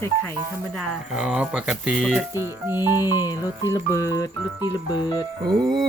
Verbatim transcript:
ใส่ไข่ธรรมดาอ๋อปกติปกตินี่โรตีระเบิดโรตีระเบิดโอ้